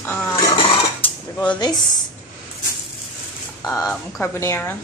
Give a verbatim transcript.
um, what do you call this? Um, carbonara.